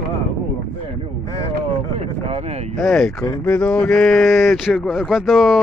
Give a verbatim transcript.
Ah, oh, va bene, oh, oh, questa è meglio. Ecco, vedo che... Cioè, quando...